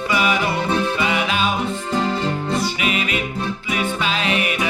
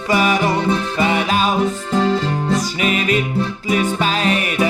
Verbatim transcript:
Kippen und verlaust, das Schneewittl ist bei